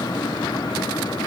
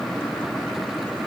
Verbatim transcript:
(no speech)